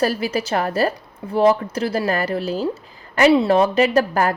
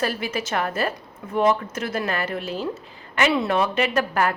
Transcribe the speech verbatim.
with a chadar, walked through the narrow lane and knocked at the back